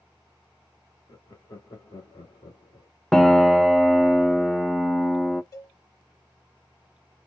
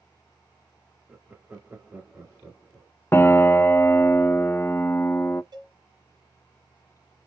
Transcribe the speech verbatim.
(no speech)